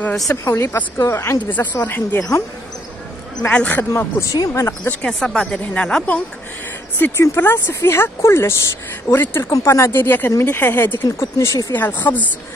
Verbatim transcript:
سمحوا لي باسكو عندي بزاف صور راح نديرهم مع الخدمه وكلشي، ما نقدرش. كاين صبادر هنا لا بنك سي اون بلاصه فيها كلش. وريت لكم بناديريا كان مليحه هذيك، كنت نشري فيها الخبز